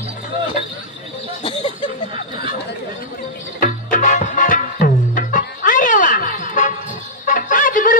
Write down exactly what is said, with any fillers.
अरे वा आज गुरु